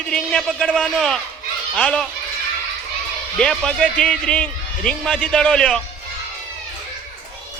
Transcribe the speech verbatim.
રીંગને પકડવાનો. હાલો, બે પગેથી જ રીંગ રીંગમાંથી દડો લ્યો.